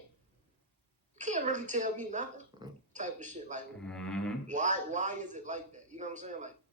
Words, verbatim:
You can't really tell me nothing. Type of shit. Like, mm-hmm. why? Why is it like that? You know what I'm saying? Like.